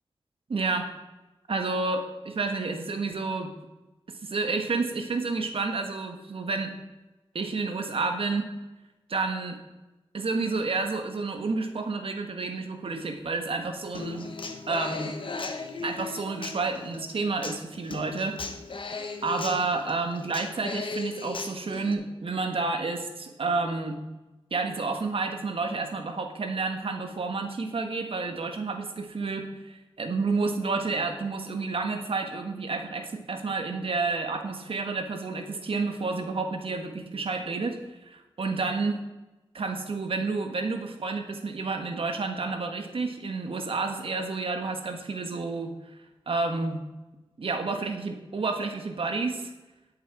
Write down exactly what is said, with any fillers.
Ja, also, ich weiß nicht, es ist irgendwie so es ist ich finde es ich finde es irgendwie spannend, also, so wenn ich in den U S A bin, dann ist irgendwie so eher so so 'ne ungesprochene Regel, wir reden nicht über Politik, weil es einfach so 'n ähm, einfach so 'n gespaltenes Thema ist für viele Leute. Aber, ähm, gleichzeitig finde ich's auch so schön, wenn man da ist, ähm, ja, diese Offenheit, dass man Leute erst mal überhaupt kennenlernen kann, bevor man tiefer geht, weil in Deutschland habe ich das Gefühl, ähm, du musst Leute er du musst irgendwie lange Zeit irgendwie einfach ex erst mal in der Atmosphäre der Person existieren, bevor sie überhaupt mit dir wirklich gescheit redet. Und dann kannst du, wenn du wenn du befreundet bist mit jemandem in Deutschland, dann aber richtig. In den U S A ist es eher so, ja, du hast ganz viele so, ähm, ja, oberflächliche oberflächliche Buddies